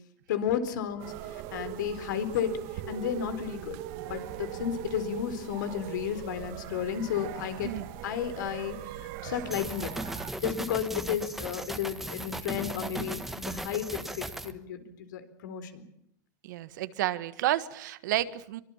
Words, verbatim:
promote songs and they hype it and they're not really good. But the, since it is used so much in reels while I'm scrolling, so I get I I start liking it just because it is uh, it is in trend or maybe the hype is created due due- due to the promotion. Yes, exactly. Plus, like